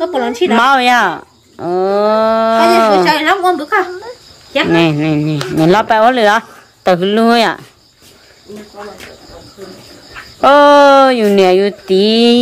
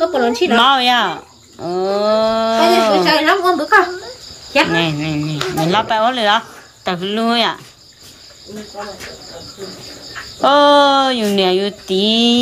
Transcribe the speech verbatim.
Có lần chi nào? Mau ya. Ờ. Chạy lắm con bữa không? Này này này, mình lót bao hết rồi, tập luôn à. Ơ,อยู่เนี่ยอยู่ตี